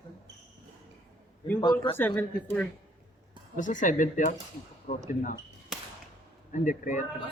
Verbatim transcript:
Yung goal ko seventy-four. Basta seventy hours, protein na. Hindi, create.